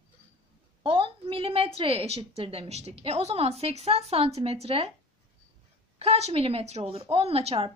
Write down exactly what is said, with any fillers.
on milimetreye eşittir demiştik. E o zaman seksen santimetre kaç milimetre olur? on ile çarp